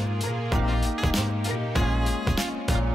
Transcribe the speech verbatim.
(no speech)